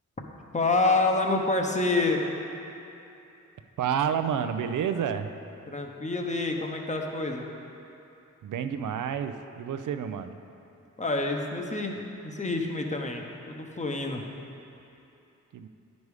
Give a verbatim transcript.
Fala, meu parceiro. Fala, mano, beleza? Tranquilo e aí, como é que tá as coisas? Bem demais. E você, meu mano? Paz, nesse, nesse ritmo aí também, tudo fluindo. Que